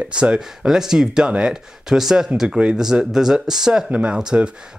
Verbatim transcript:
So unless you've done it, to a certain degree, there's a, there's a certain amount of